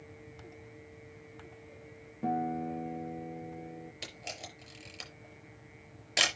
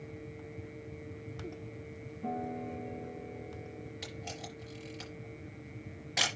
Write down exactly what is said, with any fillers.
(no speech)